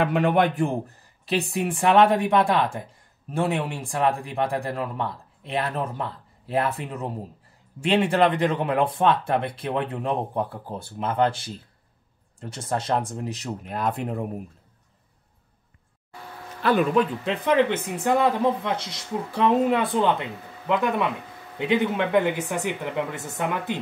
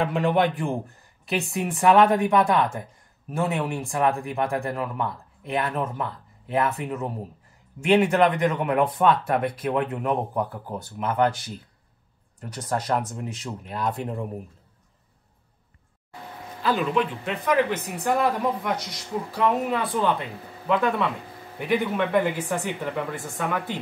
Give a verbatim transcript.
Me ne voglio che questa insalata di patate non è un'insalata di patate normale, è anormale, è a fine comune. Vienitela a vedere come l'ho fatta perché voglio un nuovo qualche cosa, ma faccio io. Non c'è sta chance per nessuno, è a fine comune. Allora, voglio, per fare questa insalata, ora faccio sporcare una sola pentola. Guardatemi a me, vedete com'è bella questa setta, l'abbiamo presa stamattina?